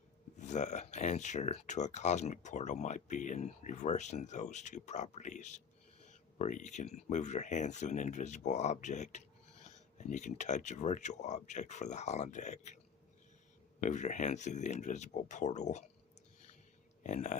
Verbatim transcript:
the answer to a cosmic portal might be in reversing those two properties, where you can move your hand through an invisible object and you can touch a virtual object for the holodeck. Move your hand through the invisible portal and uh,